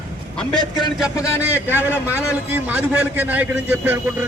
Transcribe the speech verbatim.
అంబేద్కర్ అని చెప్పగానే కేవలం మానవులకి మాదిగోలకే నాయకుడు అని చెప్పి అనుకుంటున్నారు.